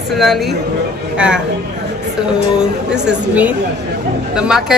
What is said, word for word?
Personally, yeah. So this is me, the market.